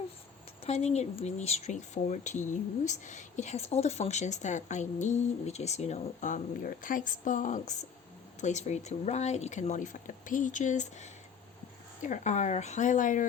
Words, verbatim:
finding it really straightforward to use. It has all the functions that I need, which is, you know, um, your text box, place for you to write. You can modify the pages. There are highlighters